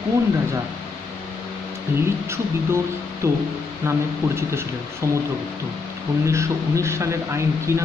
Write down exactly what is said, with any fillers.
কোন রাজা লিচ্ছবিদর্ত নামে পরিচিত ছিলেন? সমুদ্রগুপ্ত। উনিশশো উনিশ সালের আইন কি নামে